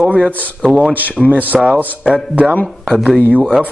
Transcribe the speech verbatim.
Soviets launch missiles at them, at the U F